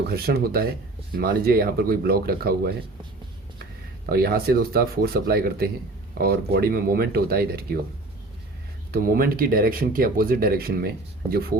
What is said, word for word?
घर्षण होता है। मान लीजिए यहाँ पर कोई ब्लॉक रखा हुआ है और यहाँ से दोस्तों आप फोर्स अप्लाई करते हैं और बॉडी में मोमेंट होता है इधर की ओर, तो मोमेंट की डायरेक्शन की अपोजिट डायरेक्शन में जो फोर्स